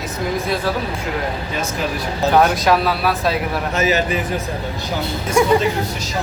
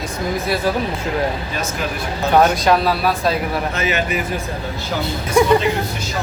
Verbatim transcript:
İsmimizi yazalım mı şuraya? Yaz kardeşim. Tarık Şanlan'dan saygılara. Her yerde yazıyor senden. Şanlı. Ismata gülsün Şanlı.